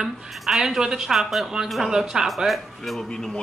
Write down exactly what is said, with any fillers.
I enjoyed the chocolate one because I love chocolate. There will be no more